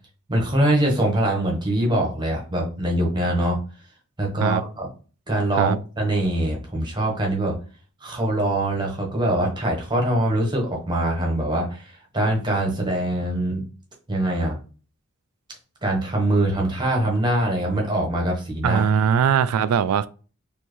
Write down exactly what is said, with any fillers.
มันค่อนข้างที่จะทรงพลังเหมือนที่พี่บอกเลยอะแบบในยุคเนี้ยเนาะแล้วก็ครับการร้องครับเสน่ห์ผมชอบการที่แบบเขาร้องแล้วเขาก็แบบว่าถ่ายทอดทางความรู้สึกออกมาทางแบบว่าด้านการแสดงยังไงอะการทำมือทำท่าทำหน้าอะไรครับมันออกมากับสีหอ่าน้าครับแบบว่า